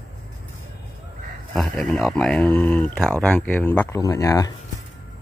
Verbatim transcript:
À, để mình ọp máy tháo rang kia mình bắt luôn cả nhà ơi.